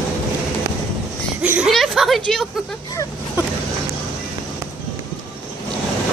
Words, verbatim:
I found you.